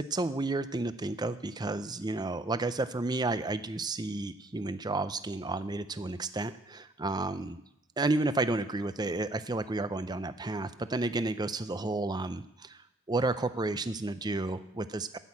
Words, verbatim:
It's a weird thing to think of because, you know, like I said, for me, I, I do see human jobs getting automated to an extent. Um, and even if I don't agree with it, I feel like we are going down that path. But then again, it goes to the whole um, what are corporations going to do with this